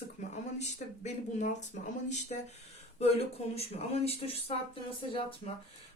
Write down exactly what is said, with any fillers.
sıkma, aman işte beni bunaltma, aman işte böyle konuşma, aman işte şu saatte mesaj atma.